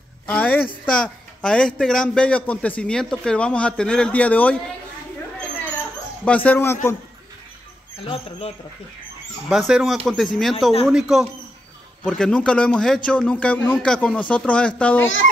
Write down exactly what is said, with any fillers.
a, esta, a este gran bello acontecimiento que vamos a tener el día de hoy. Va a ser un, acon el otro, el otro, sí. Va a ser un acontecimiento único porque nunca lo hemos hecho, nunca, nunca con nosotros ha estado